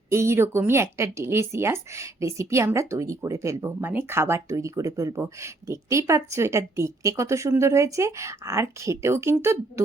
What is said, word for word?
এই রকমই একটা ডিলিশিয়াস রেসিপি আমরা তৈরি করে ফেলবো, মানে খাবার তৈরি করে ফেলবো। দেখতেই পাচ্ছ এটা দেখতে কত সুন্দর হয়েছে, আর খেতেও কিন্তু